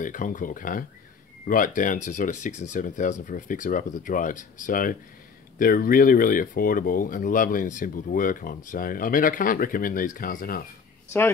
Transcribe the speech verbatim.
The Concours car, right down to sort of six and seven thousand for a fixer up of the drives. So they're really, really affordable and lovely and simple to work on. So I mean, I can't recommend these cars enough. So